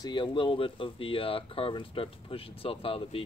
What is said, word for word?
See a little bit of the uh, carbon start to push itself out of the beak.